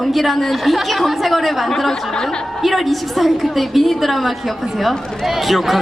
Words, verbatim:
연기라는 인기 검색어를 만들어준 일월 이십사일 그때 미니 드라마 기억하세요? 기억하